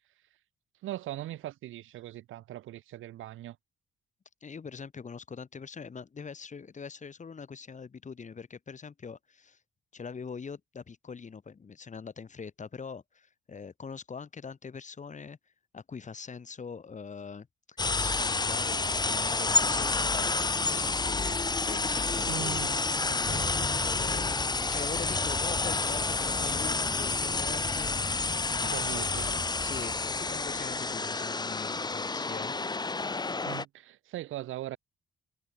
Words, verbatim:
Non lo so, non mi infastidisce così tanto la pulizia del bagno. E io per esempio conosco tante persone, ma deve essere, deve essere solo una questione di abitudine, perché per esempio ce l'avevo io da piccolino, poi me- se n'è andata in fretta, però eh, conosco anche tante persone a cui fa senso eh, utilizzare il bagnomaria come se fosse un bagno che, che funziona e cioè loro dicono no, poi una volta che lo fai uno, due, tre volte ti sei abituato. Sì, è tutta una questione di abitudine secondo me, questa cosa, eh. Mm. Sai cosa? Ora